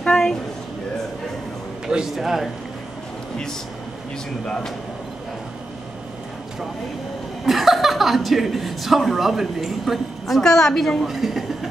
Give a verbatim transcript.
Hi. Where's Dad? He's using the bathroom. Dude, stop rubbing me. Uncle, Abhi